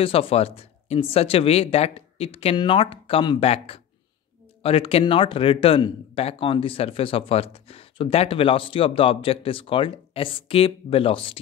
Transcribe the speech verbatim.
of earth in such a way that it cannot come back or it cannot return back on the surface of earth. So that velocity of the object is called escape velocity.